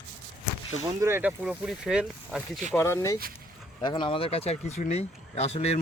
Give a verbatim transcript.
তো বন্ধুরা এটা পুরোপুরি ফেল, আর কিছু করার নেই, এখন আমাদের কাছে আর কিছু নেই আসলে।